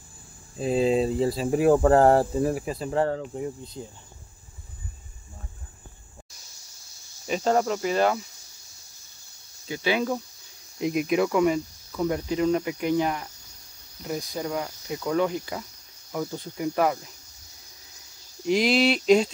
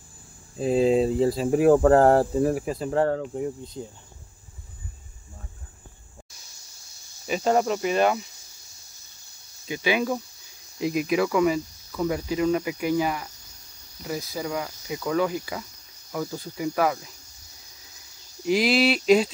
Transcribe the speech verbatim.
eh, y el sembrío para tener que sembrar a lo que yo quisiera. Esta es la propiedad que tengo y que quiero convertir en una pequeña reserva ecológica autosustentable. Y este